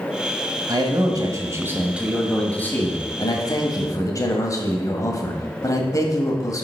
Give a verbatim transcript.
I have no objection, Shusen, to your going to sea, and I thank you for the generosity of your offer, but I beg you will postpone